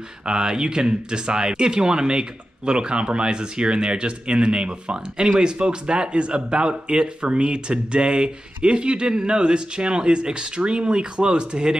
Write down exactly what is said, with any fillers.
Uh, you can decide if you want to make little compromises here and there just in the name of fun. Anyways, folks, that is about it for me today. If you didn't know, this channel is extremely close to hitting